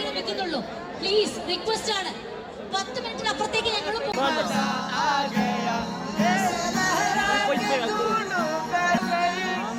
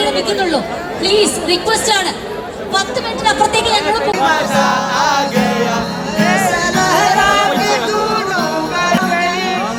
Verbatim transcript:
ലഭിക്കുന്നുള്ളൂ. Please request ആണ്, പത്ത് മിനിറ്റിനപ്പുറത്തേക്ക് ഞങ്ങൾ